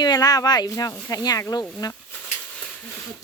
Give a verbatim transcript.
เวลาไว้พี่น้องขยากลูกเนาะ